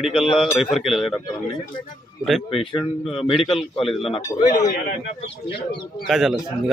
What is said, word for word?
मेडिकलला refer केलेलं आहे डॉक्टरांनी. पेशंट मेडिकल कॉलेजला नागपूर. काय झालं?